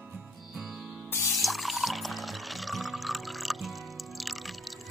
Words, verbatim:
(no speech)